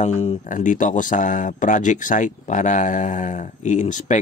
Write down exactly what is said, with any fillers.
Andito ako sa project site para i-inspect